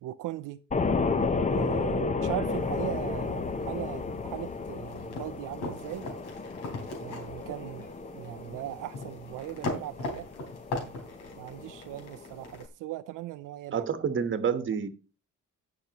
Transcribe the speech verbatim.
وكوندي. مش عارف الحقيقة حالة حالة بالدي عامل ازاي. كان يعني بقى أحسن وهيقدر يلعب باك، ما عنديش علم الصراحة، بس هو أتمنى إن هو يرجع. اعتقد ان بلدي